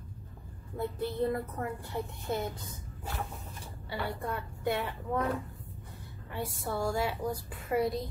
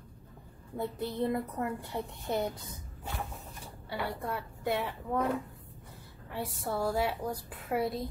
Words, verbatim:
like the unicorn type heads, and I got that one. I saw that was pretty.